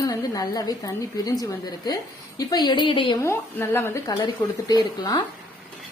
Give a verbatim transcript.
வந்து நல்லாவே தண்ணி பிரிஞ்சு வந்திருக்கு. இப்ப இடையிடையவும் நல்லா வந்து கலரி கொடுத்துட்டே இருக்கலாம்.